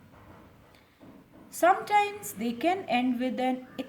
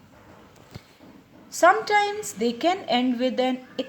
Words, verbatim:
Sometimes they can end with an